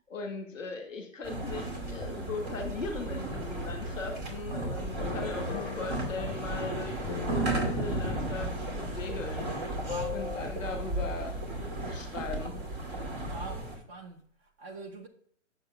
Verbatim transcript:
Und, äh, ich könnte mich, äh, so verlieren in diesen Landschaften und ich kann mir auch gut vorstellen, mal durch diese Landschaft zu segeln und dann darüber zu schreiben. Ach, spannend. Also du bist